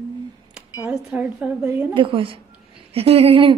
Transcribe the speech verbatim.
आज थर्ड फरवरी है ना, देखो